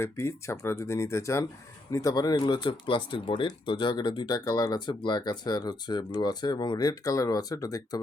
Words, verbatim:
Pitch আপনারা যদি নিতে চান নিতে পারেন। এগুলো হচ্ছে প্লাস্টিক বডির। তো যাই হোক এটা দুইটা কালার আছে, ব্ল্যাক আছে আর হচ্ছে ব্লু আছে এবং রেড কালারও আছে, এটা দেখতে